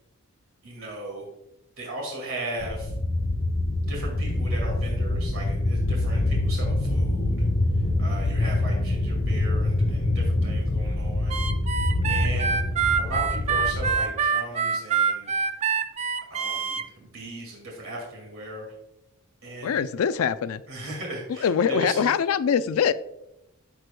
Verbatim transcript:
You know, they also have different people that are vendors, like there's different people selling food. Uh, you have like ginger beer and, and different things going on. And a lot of people are selling like drums and um, beads and different African wear. Where And is this happening? Wh- you know, wh- How so did I miss that?